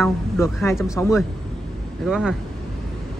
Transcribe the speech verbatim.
được hai trăm sáu mươi. Đấy các bác ha.